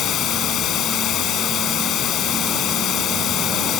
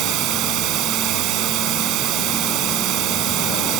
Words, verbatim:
(no speech)